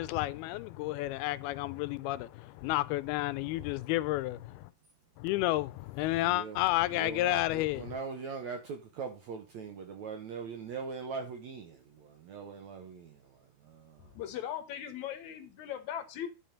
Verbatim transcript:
It's like, man, let me go ahead and act like I'm really about to knock her down, and you just give her the, you know, and then I, yeah. I, I gotta yeah, get out of here. When I was young, I took a couple for the team, but it wasn't never, never in life again. Well, never in life again. Like, uh, but shit, I don't think it's, it's really about you.